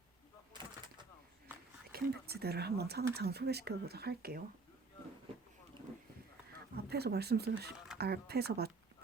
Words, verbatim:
캔백지대를 한번 차근차근 소개시켜보자 할게요. 앞에서 말씀드렸 앞에서 마,